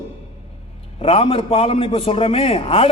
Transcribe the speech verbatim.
ராமர் பாலம்னு இப்ப சொல்றமே